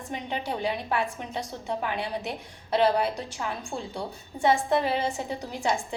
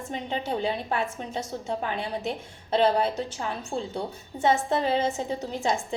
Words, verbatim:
पाच मिनटं ठेवले आणि पाच मिनटंसुद्धा पाण्यामध्ये रवा आहे तो छान फुलतो. जास्त वेळ असेल तर तुम्ही जास्त